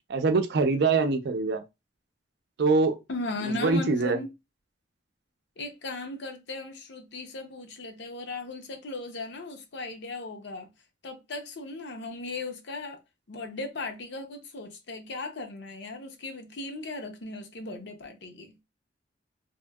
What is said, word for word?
ऐसा कुछ खरीदा है या नहीं खरीदा है। तो हाँ ना, वही चीज है। मतलब एक काम करते हैं, हम श्रुति से पूछ लेते हैं, वो राहुल से क्लोज है ना, उसको आइडिया होगा। तब तक सुन ना, हम ये उसका बर्थडे पार्टी का कुछ सोचते हैं, क्या करना है यार, उसकी थीम क्या रखनी है उसकी बर्थडे पार्टी की।